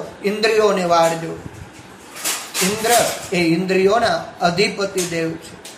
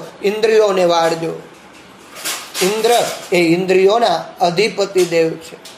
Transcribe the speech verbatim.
ઇન્દ્રિયોને વાળજો. ઇન્દ્ર એ ઇન્દ્રિયોના અધિપતિ દેવ છે.